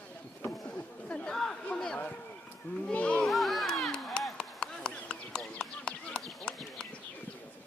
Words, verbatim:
后面。嗯。